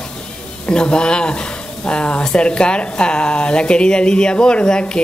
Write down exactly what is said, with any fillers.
nos va a acercar a la querida Lidia Borda, que